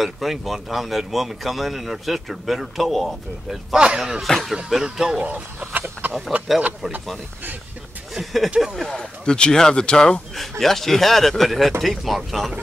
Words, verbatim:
Springs one time, and there's a woman come in and her sister bit her toe off. There's fighting and her sister bit her toe off. I thought that was pretty funny. Did she have the toe? Yeah, she had it, but it had teeth marks on it.